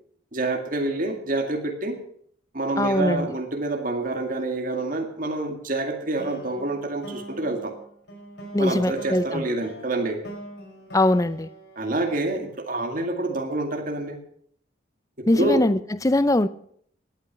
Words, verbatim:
జాగ్రత్తగా వెళ్లి, జాగ్రత్తగా పెట్టి, మన మీద అవునండి. ఒంటి మీద బంగారం గాని, ఏ గాని ఉన్నా మనం జాగ్రత్తగా ఎవరైనా దొంగలుంటారేమో చూసుకుంటూ వెళ్తాం. వాళ్ళు నిజమే. అబ్జర్వ్ చేస్తారో వెళ్తాం. లేదని. కదండీ! అవునండి. అలాగే ఇప్పుడు ఆన్‌లైన్‌లో కూడా దొంగలుంటారు కదండీ! ఇప్పుడు నిజమేనండి. ఖచ్చితంగా ఉం